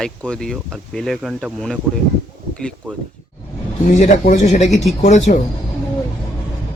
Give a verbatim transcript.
Like করে দিও আর bell আইকনটা মনে করে ক্লিক করে দিও। তুমি যেটা করেছো সেটা কি ঠিক করেছো?